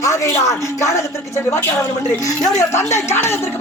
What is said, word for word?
ஆகையினால் கானகத்திற்கு சென்று வாக்கிய வேண்டும் என்று என்னுடைய தந்தை கானகத்திற்கு